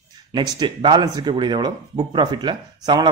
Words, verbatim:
next balance இருக்கக்கூடியது எவ்வளோ book ப்ராஃபிட்டில் seven